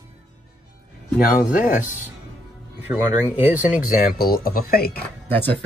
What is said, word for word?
Now this, if you're wondering, is an example of a fake. That's a